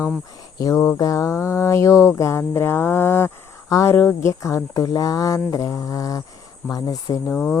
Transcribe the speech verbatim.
యోగా యోగాంధ్ర ఆరోగ్య కాంతులాంధ్ర మనసును